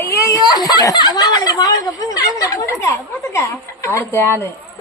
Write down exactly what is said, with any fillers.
ஐயோ மாவளுக்கு மாவளுக்கு பூசுங்க பூசுங்க பூசுங்க அடுத்த ஆளு